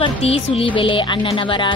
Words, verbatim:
Chakravarti Sulibele ಅಣ್ಣನವರ